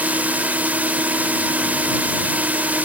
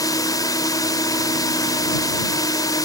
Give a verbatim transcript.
(no speech)